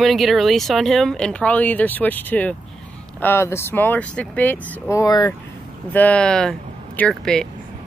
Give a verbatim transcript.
I'm gonna get a release on him and probably either switch to uh, the smaller stick baits or the jerk bait.